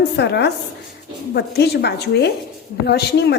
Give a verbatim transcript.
સરસ બધી જ બાજુએ બ્રશની